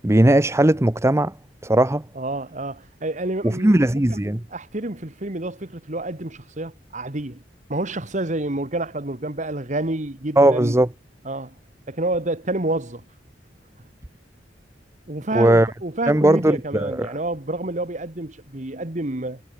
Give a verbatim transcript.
بيناقش حالة مجتمع بصراحة. اه اه يعني وفيلم م- لذيذ ممكن يعني. احترم في الفيلم ده فكره اللي هو قدم شخصيه عاديه. ما هوش شخصيه زي مورجان احمد مرجان بقى الغني اه جدا. بالظبط. اه. لكن هو ده التاني موظف وفاهم وفاهم وكان برضو كوميديا ال- كمان، يعني هو برغم اللي هو بيقدم ش... بيقدم